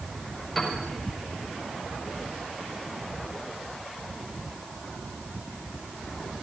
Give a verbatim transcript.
(no speech)